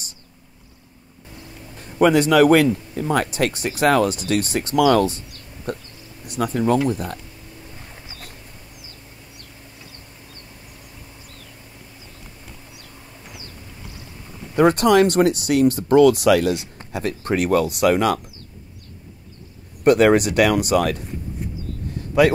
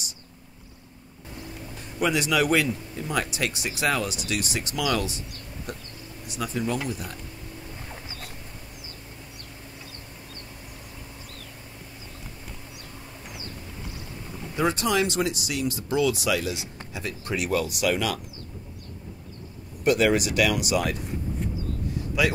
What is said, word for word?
When there's no wind, it might take six hours to do six miles, but there's nothing wrong with that. There are times when it seems the broad sailors have it pretty well sewn up. But there is a downside.